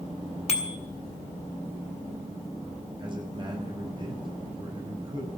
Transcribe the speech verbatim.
as it man ever did, or ever could.